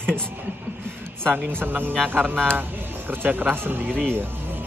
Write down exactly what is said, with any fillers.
Saking senengnya karena kerja keras sendiri ya.